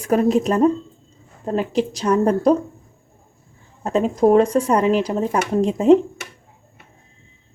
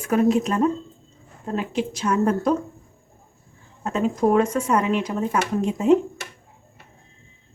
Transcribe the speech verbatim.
करून घेतला ना तर नक्कीच छान बनतो. आता मी थोडंसं सारण याच्यामध्ये टाकून घेत आहे.